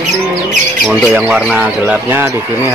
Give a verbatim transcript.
Untuk yang warna gelapnya di sini